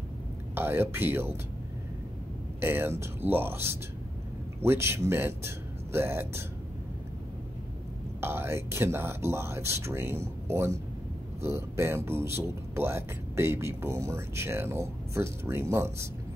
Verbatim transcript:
I appealed and lost, which meant that I cannot live stream on the Bamboozled Black Baby Boomer channel for three months.